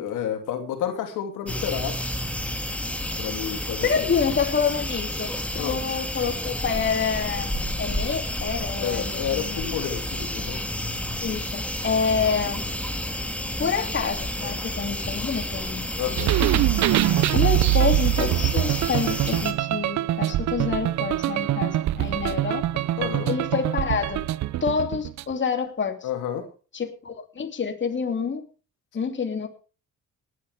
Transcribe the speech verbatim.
É, botaram o cachorro pra me cheirar. Pra mim, pra pergunta, falando disso. Tu falou que o pai era. É mesmo? É, era por morrer. Isso. É. Por acaso, né? Porque a gente tem muito. Meu esposo, não sei se ele faz isso aqui, as culpas do aeroporto lá em casa, aí na Europa, ele foi parado em todos os aeroportos. Uhum. Tipo, mentira, teve um, um que ele não